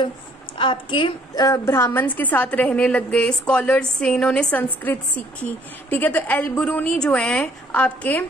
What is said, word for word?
आपके ब्राह्मण्स के साथ रहने लग गए, स्कॉलर्स से इन्होंने संस्कृत सीखी, ठीक है। तो एल बरूनी जो हैं आपके